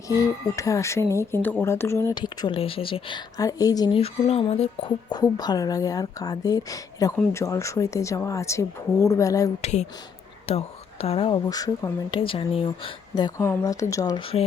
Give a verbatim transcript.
কি উঠে আসেনি, কিন্তু ওরা দুজনে ঠিক চলে এসেছে। আর এই জিনিসগুলো আমাদের খুব খুব ভালো লাগে। আর কাদের এরকম জল সইতে যাওয়া আছে ভোরবেলায় উঠে, তো তারা অবশ্যই কমেন্টে জানিও। দেখো আমরা তো জল সয়ে